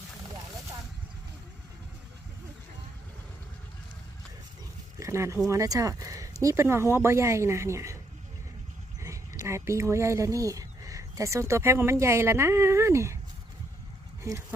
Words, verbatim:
ขนาดหัวนะเจ้านี่เป็นว่าหัวบ่ใหญ่นะเนี่ยหลายปีหัวใหญ่แล้วนี่แต่ส่วนตัวแพงของมันใหญ่แล้วนะนี่